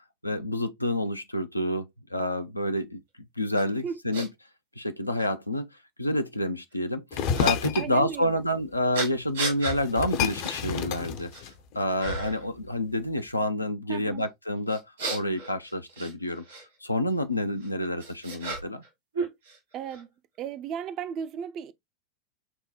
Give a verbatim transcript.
Ve buzutluğun oluşturduğu, aaa, böyle, güzellik senin bir şekilde hayatını güzel etkilemiş diyelim. Aaa, peki daha Aynen öyle. sonradan, aaa, yaşadığın yerler daha mı gelişmiş şehirlerdi? Aaa, hani, o hani, dedin ya, "Şu anda Hı geriye hı. baktığımda orayı karşılaştırabiliyorum." Sonra na nere nerelere taşındın mesela? Eee, eee, yani, ben gözümü bir